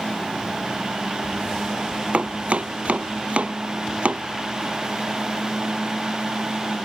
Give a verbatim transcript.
(no speech)